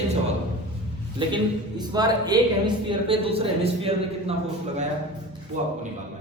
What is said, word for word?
सवाल। लेकिन इस बार एक हेमिस्फीयर पे दूसरे हेमिस्फीयर ने कितना फोर्स लगाया वो आपको निकालना है।